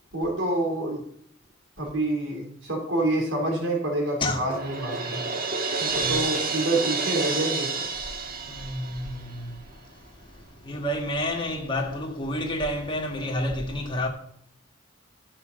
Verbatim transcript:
वो तो अभी सबको ये समझना ही पड़ेगा कि हार नहीं माननी है। नहीं तो इधर पीछे रह जाएंगे। ये भाई मैं ना एक बात बोलूँ, कोविड के टाइम पे ना मेरी हालत इतनी खराब